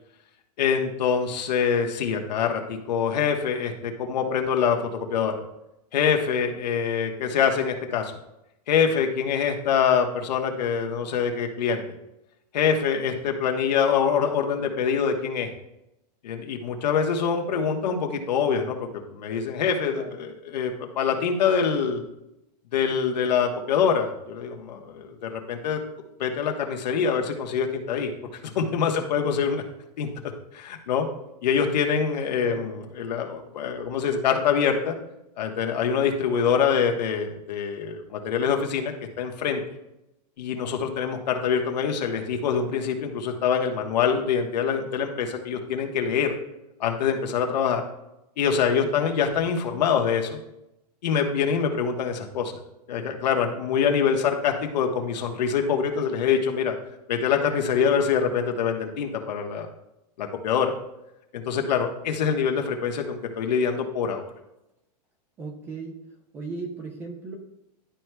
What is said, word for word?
Entonces, sí, a cada ratico, jefe, este, ¿cómo prendo la fotocopiadora? Jefe, eh, ¿qué se hace en este caso? Jefe, ¿quién es esta persona que no sé de qué cliente? Jefe, este planilla o or- orden de pedido de quién es. Y y muchas veces son preguntas un poquito obvias, ¿no? Porque me dicen, jefe, eh, para la tinta del, del- de la copiadora. Yo le digo, "Ma- de repente vete a la carnicería a ver si consigues tinta ahí, porque ¿dónde más se puede conseguir una tinta? ¿No? Y ellos tienen, eh, la- ¿cómo se dice? Carta abierta. Hay hay una distribuidora de, de- de materiales de oficina que está enfrente y nosotros tenemos carta abierta con ellos. Se les dijo desde un principio, incluso estaba en el manual de identidad de la, de la empresa, que ellos tienen que leer antes de empezar a trabajar. Y, o sea, ellos están, ya están informados de eso y me vienen y me preguntan esas cosas. Eh, Claro, muy a nivel sarcástico, con mi sonrisa hipócrita, se les he dicho, mira, vete a la carnicería a ver si de repente te venden tinta para la, la copiadora. Entonces, claro, ese es el nivel de frecuencia con que estoy lidiando por ahora. Okey. Oye, y por ejemplo,